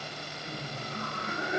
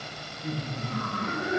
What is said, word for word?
(no speech)